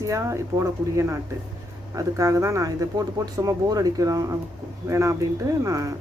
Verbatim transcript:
ஈஸியாக போடக்கூடிய நாட்டு. அதுக்காக தான் நான் இதை போட்டு போட்டு சும்மா போர் அடிக்கலாம் வேணாம் அப்படின்ட்டு நான்